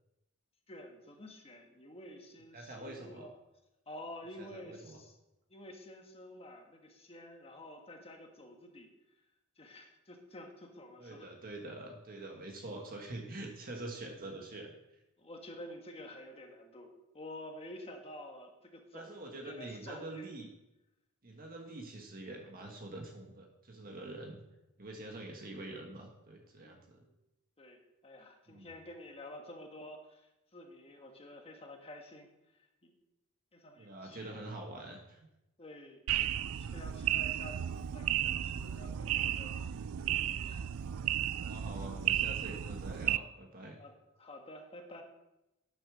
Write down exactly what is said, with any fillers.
选择的选一位先想想为什么？生了。哦，因想想为为什么？因为先生嘛，那个先，然后再加个走字底，就就就就走了是吧？对的，对的，对的，没错。所以这是选择的选。我觉得你这个还有点难度，我没想到这个但是我觉得走原来是你那个重点。力，你那个力其实也蛮说得通的，就是那个人，一位先生也是一位人嘛，对，这样子。对，哎呀，今天嗯，跟你聊了这么多字谜，我觉得非常的开心，一非常的对啊，觉得有趣。很好玩。对，非常期待下次再跟你一起聊更多的字谜。好啊，好啊，我们下次有空再聊，拜拜。好好的，拜拜。